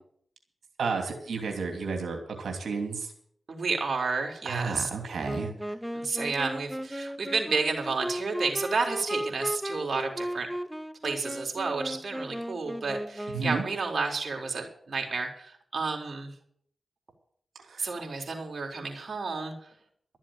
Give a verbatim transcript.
Uh, so you guys are you guys are equestrians? We are, Ah, yes. okay. So, yeah, and we've we've been big in the volunteer thing, so that has taken us to a lot of different places as well, which has been really cool, but, yeah, Mhm. Reno last year was a nightmare. Um so anyways, then when we were coming home